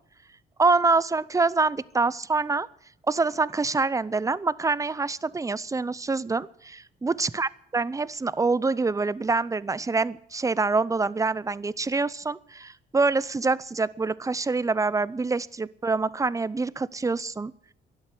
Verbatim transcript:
Ondan sonra közlendikten sonra o sırada sen kaşar rendele. Makarnayı haşladın ya, suyunu süzdün. Bu çıkarttıklarının hepsini olduğu gibi böyle blenderdan, işte rend, şeyden rondodan blenderdan geçiriyorsun. Böyle sıcak sıcak böyle kaşarıyla beraber birleştirip böyle makarnaya bir katıyorsun.